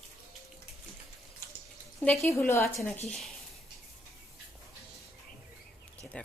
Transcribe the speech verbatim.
দেখি হুলো আছে নাকি।